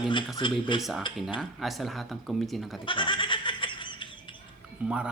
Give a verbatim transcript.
yung nakasubaybay sa akin ha, ay sa lahat ng committee ng Katipunan. Maraming